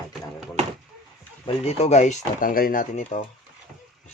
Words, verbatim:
Tinanggal ko na. Bali dito guys, tatanggalin natin ito.